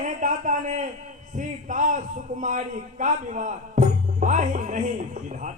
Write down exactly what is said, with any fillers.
दाता ने सीता सुकुमारी का विवाह नहीं विधाता।